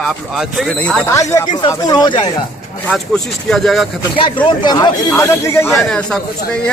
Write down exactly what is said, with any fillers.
आप आज नहीं आज, आज लेकिन संपूर्ण हो जाएगा। आज कोशिश किया जाएगा खत्म। क्या ड्रोन कैमरा की मदद ली गई है? ऐसा कुछ नहीं है।